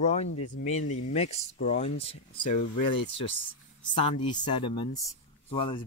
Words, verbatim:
ground is mainly mixed ground, so really it's just sandy sediments as well as